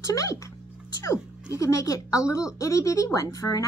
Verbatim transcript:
to make, too. You can make it a little itty bitty one for an